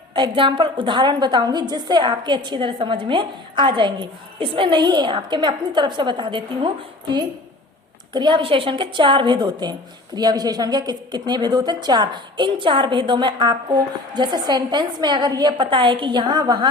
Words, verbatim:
Example उदाहरण बताऊंगी जिससे आपके अच्छी तरह समझ में आ जाएंगे। इसमें नहीं है आपके, मैं अपनी तरफ से बता देती हूँ कि क्रिया विशेषण के चार भेद होते हैं। क्रिया विशेषण के कि, कितने भेद होते हैं? चार। इन चार भेदों में आपको जैसे सेंटेंस में अगर ये पता है कि यहाँ वहाँ